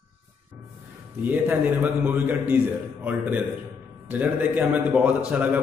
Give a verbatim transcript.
ये था निर्मक मूवी का टीजर ऑल टुगेदर। ट्रेलर देख के हमें तो बहुत अच्छा लगा।